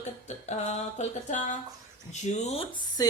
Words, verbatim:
Kolkata, uh, Kolkata jute silk